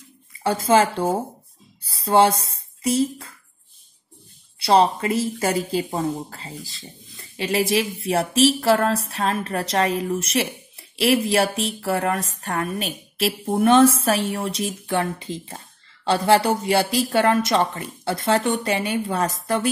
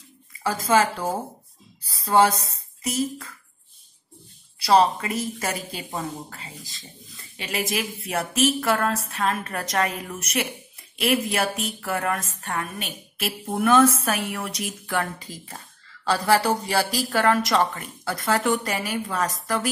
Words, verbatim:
અથવા તો સ્વસ્તિક ચોકડી તરીકે પણ ઓળખાય છે. એટલે જે વ્યતિકરણ સ્થાન રચાયેલું છે એ વ્યતિકરણ સ્થાનને કે પુનઃ સંયોજિત ગંઠિકા અથવા તો વ્યતિકરણ ચોકડી અથવા તો તેને વાસ્તવિક